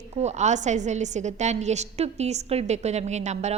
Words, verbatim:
ಆ ಸೈಜಲ್ಲಿ ಸಿಗುತ್ತೆ. ಆ್ಯಂಡ್ ಎಷ್ಟು ಪೀಸ್ಗಳು ಬೇಕು ನಮಗೆ ನಂಬರ್